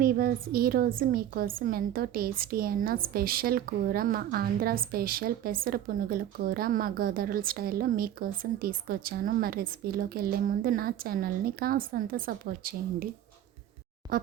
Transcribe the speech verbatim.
Weavers ఈరోజు మీకోసం ఎంతో టేస్టీ అయిన స్పెషల్ కూర, మా ఆంధ్ర స్పెషల్ పెసర పునుగుల కూర మా గోదావరి స్టైల్లో మీకోసం తీసుకొచ్చాను. మా రెసిపీలోకి వెళ్ళే ముందు నా ఛానల్ని కాస్తంత సపోర్ట్ చేయండి.